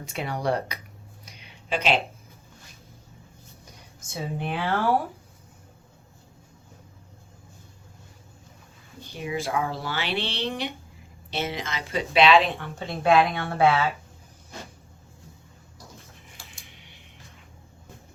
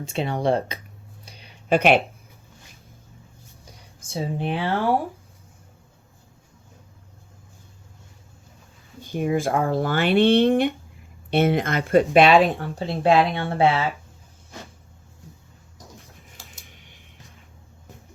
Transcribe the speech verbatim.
it's going to look. Okay. So now, here's our lining, and I put batting, I'm putting batting on the back.